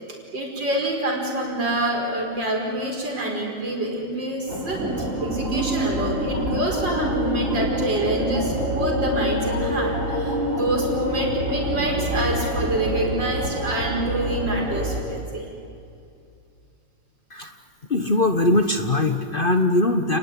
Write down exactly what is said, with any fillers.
It really comes from the uh, calculation and imple- impulsive execution alone. It grows from a movement that challenges both the minds and the heart. Those movements invites us for the recognized and truly matters, you can say. You are very much right, and you know that